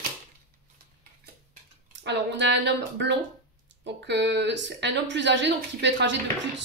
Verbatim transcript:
Alors on a un homme blond, donc euh, un homme plus âgé, donc qui peut être âgé de plus de